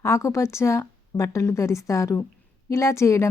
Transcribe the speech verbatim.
ఆకుపచ్చ బట్టలు ధరిస్తారు. ఇలా చేయడం